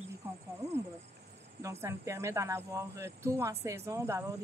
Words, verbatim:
des concombres. Donc, ça nous permet d'en avoir tôt en saison, d'avoir des